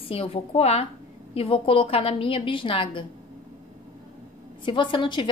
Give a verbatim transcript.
Assim eu vou coar e vou colocar na minha bisnaga. Se você não tiver